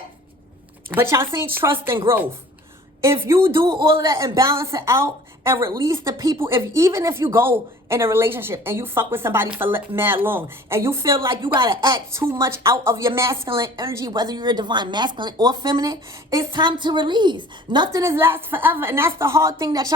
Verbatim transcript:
But y'all saying trust and growth. If you do all of that and balance it out and release the people, if even if you go in a relationship and you fuck with somebody for mad long and you feel like you got to act too much out of your masculine energy, whether you're a divine masculine or feminine, it's time to release. Nothing is lasts forever. And that's the hard thing that y'all